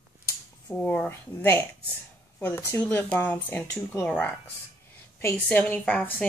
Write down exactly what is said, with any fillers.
for that, for the two lip balms and two Clorox. Paid seventy-five cents.